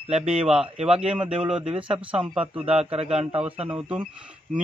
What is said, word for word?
ලැබේවා. ඒ වගේම දෙව්ලොව දිව්‍ය සැප සම්පත් උදා කර ගන්නට අවසන් උතුම්